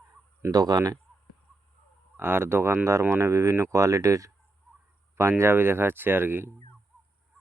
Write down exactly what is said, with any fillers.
দোকানে। আর দোকানদার মানে বিভিন্ন কোয়ালিটির পাঞ্জাবি দেখাচ্ছে আর কি।